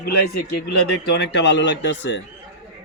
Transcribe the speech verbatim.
গুলাইছে কেকগুলা দেখতে অনেকটা ভালো লাগতেছে।